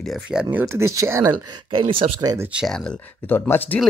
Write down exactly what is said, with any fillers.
If you are new to this channel, kindly subscribe the channel. Without much delay,